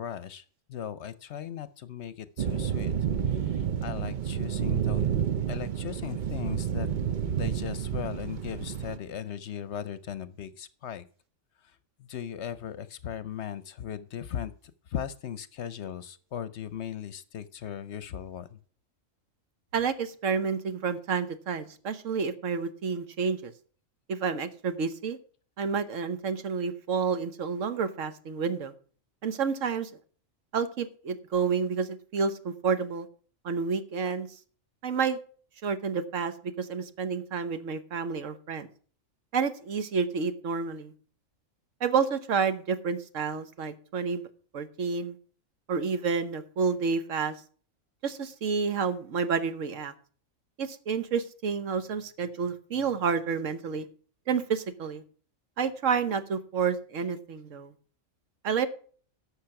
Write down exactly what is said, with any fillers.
brush, though I try not to make it too sweet. I like choosing tho- I like choosing things that digest well and give steady energy rather than a big spike. Do you ever experiment with different fasting schedules or do you mainly stick to your usual one? I like experimenting from time to time, especially if my routine changes. If I'm extra busy, I might unintentionally fall into a longer fasting window. And sometimes I'll keep it going because it feels comfortable. On weekends, I might shorten the fast because I'm spending time with my family or friends. And it's easier to eat normally. I've also tried different styles like twenty fourteen or even a full day fast just to see how my body reacts. It's interesting how some schedules feel harder mentally than physically. I try not to force anything though. I let